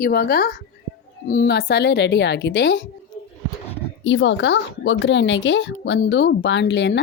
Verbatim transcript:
ಇವಾಗ ಮಸಾಲೆ ರೆಡಿ ಆಗಿದೆ. ಇವಾಗ ಒಗ್ಗರಣೆಗೆ ಒಂದು ಬಾಣಲೆಯನ್ನು